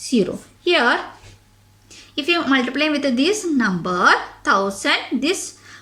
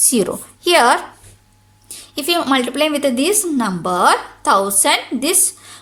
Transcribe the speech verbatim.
zero. Here, if you multiply with this number one thousand, this